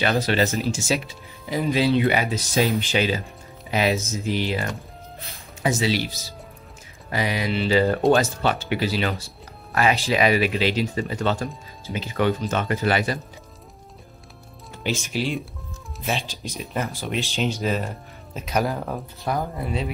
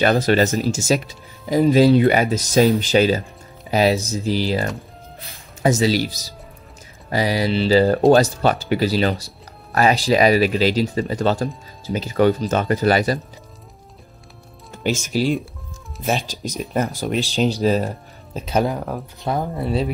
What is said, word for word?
the other so it doesn't intersect, and then you add the same shader as the uh, as the leaves and uh, or as the pot, because you know I actually added a gradient at the bottom to make it go from darker to lighter. Basically that is it now. So we just change the the color of the flower, and there we